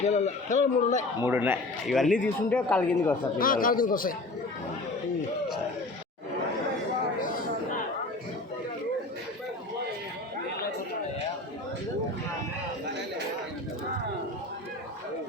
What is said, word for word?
మూడు ఉన్నాయి. ఇవన్నీ తీసుకుంటే కాలు కిందకి వస్తాయి. కాలు కిందకి వస్తాయి.